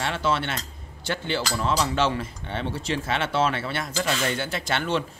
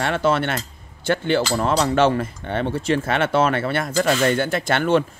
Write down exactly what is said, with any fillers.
khá là to như này. Chất liệu của nó bằng đồng này. Đấy, một cái chuyên khá là to này các bác nhá, rất là dày dẫn chắc chắn luôn.